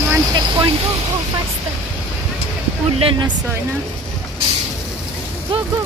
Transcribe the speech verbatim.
Mga checkpoint. Go, go, faster. Ulan na so, na. Go, go.